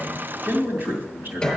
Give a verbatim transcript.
Genuine truth, Mister